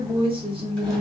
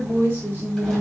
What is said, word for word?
voices in the